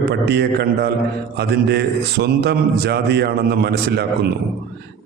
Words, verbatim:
പട്ടിയെ കണ്ടാൽ അതിൻ്റെ സ്വന്തം ജാതിയാണെന്ന് മനസ്സിലാക്കുന്നു.